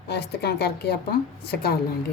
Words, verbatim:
ਇਸ ਤਰ੍ਹਾਂ ਕਰਕੇ ਆਪਾਂ ਸੁਕਾ ਲਾਂਗੇ।